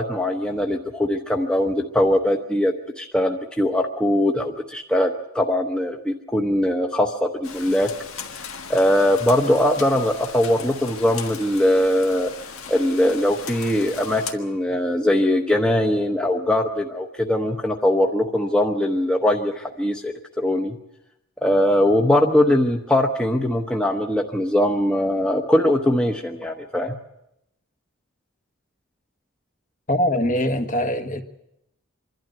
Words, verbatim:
معينة لدخول الكامباوند. البوابات ديت بتشتغل بكيو ار كود او بتشتغل طبعا بتكون خاصة بالملاك. آه برضو اقدر اطور لكم نظام لو في اماكن زي جناين او جاردن او كده، ممكن اطور لكم نظام للري الحديث الكتروني. آه وبرضو للباركينج ممكن اعمل لك نظام آه كله اوتوميشن يعني، فاهم؟ اه يعني انت